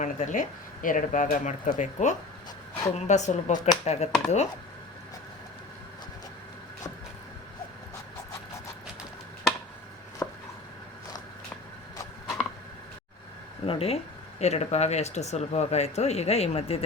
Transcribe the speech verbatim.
ಪ್ರಮಾಣದಲ್ಲಿ ಎರಡು ಭಾಗ ಮಾಡ್ಕೋಬೇಕು. ತುಂಬ ಸುಲಭ ಕಟ್ಟಾಗುತ್ತಿದ್ದು. ನೋಡಿ ಎರಡು ಭಾಗ ಎಷ್ಟು ಸುಲಭವಾಗಾಯಿತು. ಈಗ ಈ ಮಧ್ಯದ